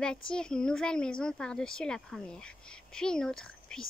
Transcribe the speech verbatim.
bâtir une nouvelle maison par-dessus la première, puis une autre, puis